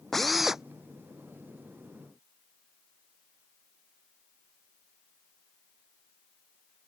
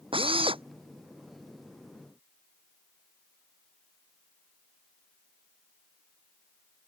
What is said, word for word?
(no speech)